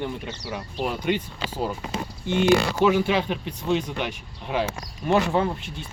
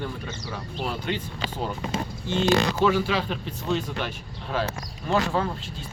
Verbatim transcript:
трактора по тридцять, а сорок. І кожен трактор під свої задачі грає. Може вам взагалі дійсно